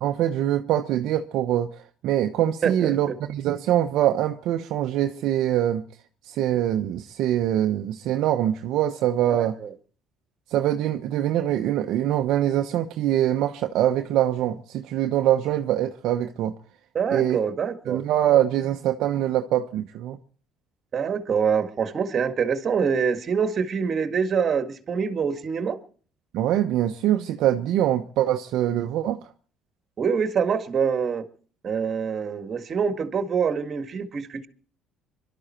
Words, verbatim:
En fait, je veux pas te dire pour, euh, mais comme si l'organisation va un peu changer ses, euh, ses, ses, euh, ses normes, tu vois, ça va, ça va d'une- devenir une, une organisation qui euh, marche avec l'argent. Si tu lui donnes l'argent, il va être avec toi. Et D'accord, d'accord. là, Jason Statham ne l'a pas plus, tu vois. D'accord, hein, franchement, c'est intéressant. Et sinon, ce film, il est déjà disponible au cinéma? Ouais, bien sûr, si tu as dit, on passe euh, le voir. Oui, oui, ça marche. Ben, euh, ben, sinon, on ne peut pas voir le même film puisque tu